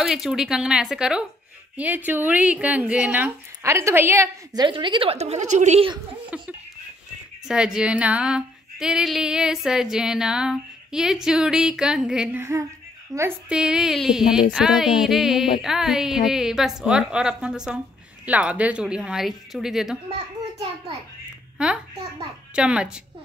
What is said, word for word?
ये चूड़ी कंगना ऐसे करो, ये चूड़ी कंगना। अरे तो भैया जरा चूड़ी की तो तुम्हारा चूड़ी सजना तेरे लिए सजना ये चूड़ी कंगना बस तेरे लिए आई रे आई रे। बस और और अपन तो सॉन्ग लाओ, दे चूड़ी, हमारी चूड़ी दे दो। हाँ चम्मच